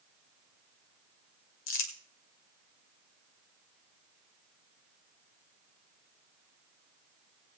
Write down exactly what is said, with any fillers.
(no speech)